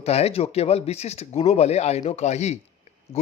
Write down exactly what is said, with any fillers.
होता है जो केवल विशिष्ट गुणों वाले आयनों का ही